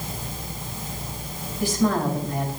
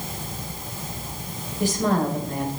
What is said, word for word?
We smiled at Matt